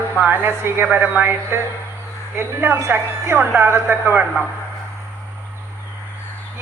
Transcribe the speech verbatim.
മാനസികപരമായിട്ട് എല്ലാം ശക്തി ഉണ്ടാകത്തക്കവണ്ണം